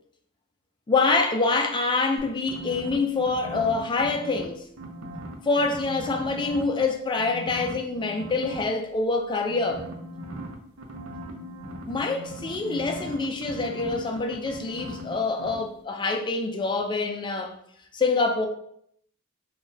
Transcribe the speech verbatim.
Why why aren't we aiming for uh, higher things? For you know somebody who is prioritizing mental health over career might seem less ambitious, that you know somebody just leaves a, a high paying job in uh, Singapore